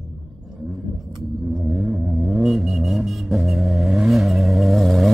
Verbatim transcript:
(no speech)